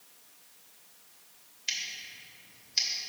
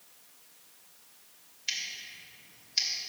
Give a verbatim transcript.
(no speech)